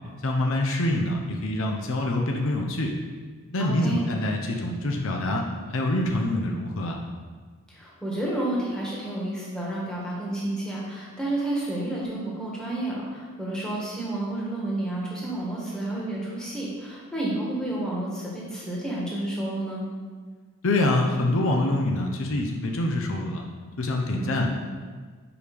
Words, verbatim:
这样慢慢适应呢，也可以让交流变得更有趣。那你怎么 OK，看待这种正式表达还有日常用语的融合啊？我觉得融合体还是挺有意思的，让表达更亲切啊。但是太随意了就不够专业了。有的时候新闻或者论文里啊出现网络词还会有点出戏。那以后会不会有网络词被词典正式收录呢？对呀，很多网络用语呢，其实已经被正式收录了，就像点赞